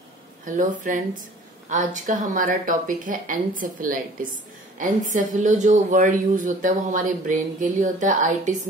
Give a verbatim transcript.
Hello friends, आज का हमारा टॉपिक है एनसेफेलाइटिस। एनसेफेलो जो वर्ड यूज होता है वो हमारे ब्रेन के लिए होता है, आइटिस